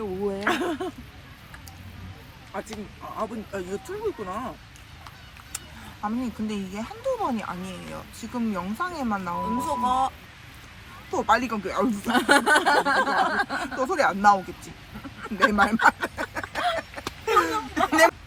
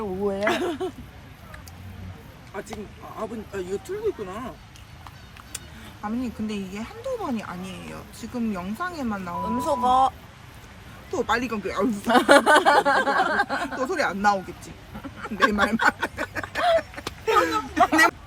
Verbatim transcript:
오해. 아 지금 아버님 아, 이거 틀고 있구나. 아버님 근데 이게 한두 번이 아니에요. 지금 영상에만 나오는 음소거 또 빨리 감겨. 또 소리 안 나오겠지. 내 말만.